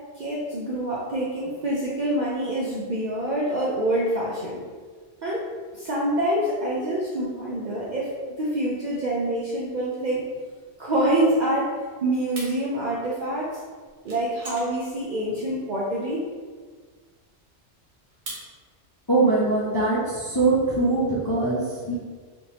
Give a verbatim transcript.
Kids grow up thinking physical money is weird or old fashioned. And sometimes I just wonder if the future generation will think coins are museum artifacts, like how we see ancient pottery. Oh my god, that's so true because